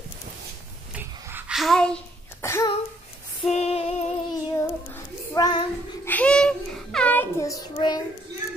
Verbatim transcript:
I can't see you from here. I just ring.